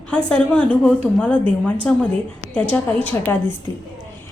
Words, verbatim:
हा सर्व अनुभव तुम्हाला देवमाणसामध्ये त्याच्या काही छटा दिसतील.